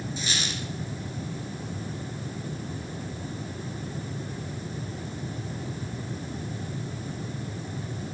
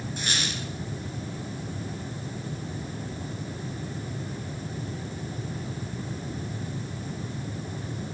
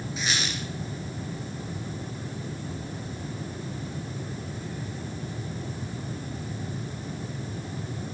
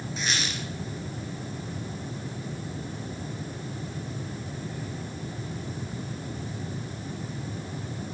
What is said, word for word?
(no speech)